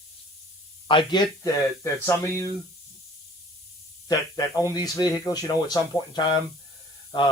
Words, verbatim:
I get that, that some of you that, that own these vehicles, you know, at some point in time,